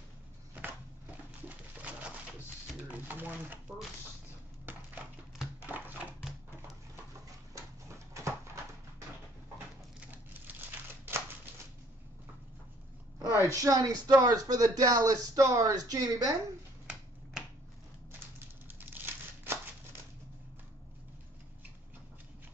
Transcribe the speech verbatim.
This series one first. All right, Shining Stars for the Dallas Stars, Jamie Benn.